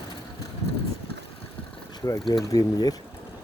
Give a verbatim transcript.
Şuraya geldiğim yer.